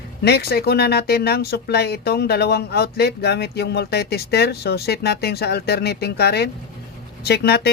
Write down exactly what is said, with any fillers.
Next ay kuna natin ng supply itong dalawang outlet gamit yung multi-tester. So set natin sa alternating current. Check natin